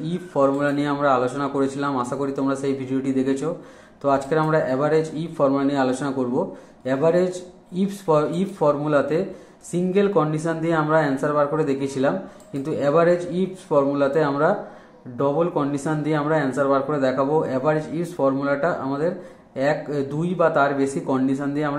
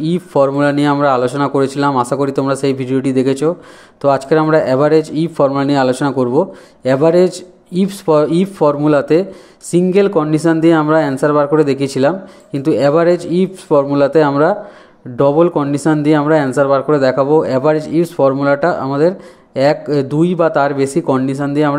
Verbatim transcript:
If formula নিয়ে আমরা আলোচনা করেছিলাম, আশা করি তোমরা সেই ভিডিওটি দেখেছো। তো আজকে আমরা অ্যাভারেজ ইফ ফর্মুলা নিয়ে আলোচনা করব। Average if if ফর্মুলাতে single condition দিয়ে আমরা অ্যান্সার বার করে দেখিয়েছিলাম, কিন্তু অ্যাভারেজ ইফ ফর্মুলাতে আমরা ডবল কন্ডিশন দিয়ে আমরা অ্যান্সার বার করে দেখাবো। অ্যাভারেজ ইফ ফর্মুলাটা আমাদের এক দুই বা তার বেশি কন্ডিশন দিয়ে আমরা